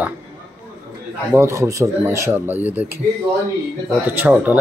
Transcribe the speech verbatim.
बहुत खूबसूरत माशाल्लाह, ये देखें बहुत अच्छा होटल है।